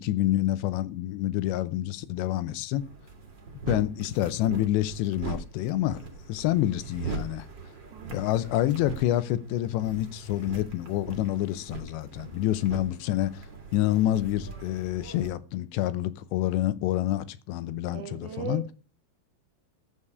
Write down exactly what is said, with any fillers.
iki günlüğüne falan müdür yardımcısı devam etsin. Ben istersen birleştiririm haftayı ama sen bilirsin yani. Ya az, ayrıca kıyafetleri falan hiç sorun etme. Oradan alırız sana zaten. Biliyorsun ben bu sene inanılmaz bir e, şey yaptım. Karlılık oranı, oranı açıklandı bilançoda falan.